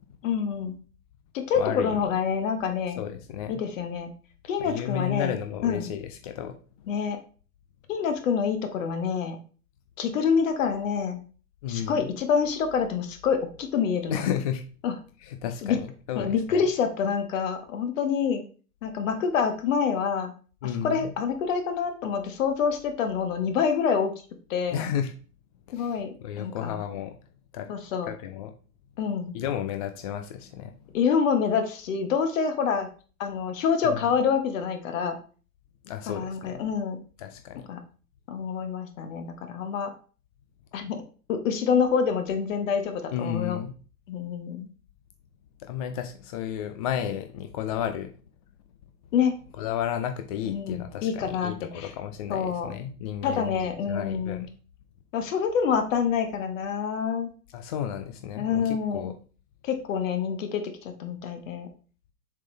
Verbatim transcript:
うん。ちっちゃいところの方ある意味、がね、なんかね、そうですいいね。ですよね。ピーナッツ有くんはね、名になるのもうん、嬉しいですけど、ね、ピーナッツくんのいいところはね、着ぐるみだからね、すごいうん。一番後ろからでもすごい大きく見えるの。うん、びっ確かに、そううん、びっくりしですね。ちゃった。なんか、本当に、なんか幕が開く前は、あそこら辺、うん。あれぐらいかなと思って想像してたののにばいぐらい大きくて、すごい、なん横か、浜もそうそ高くも、う、うん。色も目立ちますしね。色も目立つし、どうせほら、あの、表情変わるうん。わけじゃないから、だあ、そうからなんか、うですね。ん、確かに。なんか、思いましたね。だからあんま、あの、う後ろの方でも全然大丈夫だうと思うよ。ん。うん。あんまり確かにそういう前にこだわる、ね。こだわらなくていいっていうのうん、いいは確かかなって。にいいところかもしれないですそう。ね。人ただね、間じゃない分。うん、それでも当たんないからな。あ、そうなんですうね。もう結ん。構、結構ね、人気出てきちゃったみたいで。